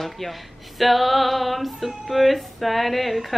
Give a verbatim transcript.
So I'm super excited because